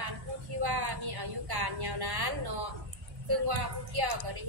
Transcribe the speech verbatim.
ผู้ที่ว่ามีอายุการยาวนานเนาะซึ่งว่าผู้เกี่ยวก็ได้